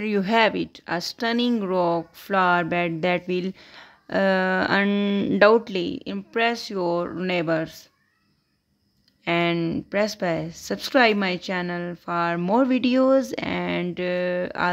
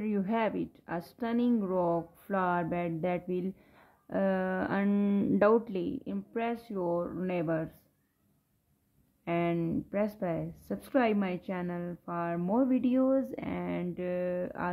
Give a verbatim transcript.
you have it, a stunning rock flower bed that will uh, undoubtedly impress your neighbors. And press by subscribe my channel for more videos, and uh,